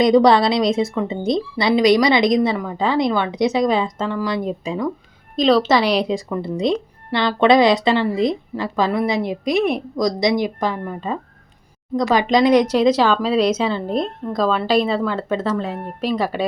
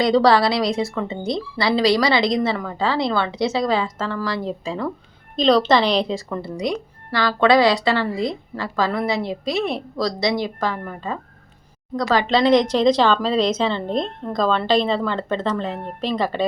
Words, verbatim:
లేదు బాగానే వేసేసుకుంటుంది. నన్ను వేయమని అడిగింది అనమాట. నేను వంట చేశాక వేస్తానమ్మా అని చెప్పాను. ఈ లోపు తనే వేసేసుకుంటుంది. నాకు కూడా వేస్తానంది, నాకు పని ఉందని చెప్పి వద్దని చెప్పా అనమాట. ఇంకా బట్టలు అనేది తెచ్చి అయితే చాప మీద వేసానండి. ఇంకా వంట అయిన తర్వాత మడత పెడదాంలే అని చెప్పి ఇంకా అక్కడే